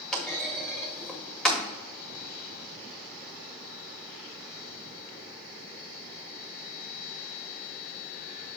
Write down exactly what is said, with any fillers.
(no speech)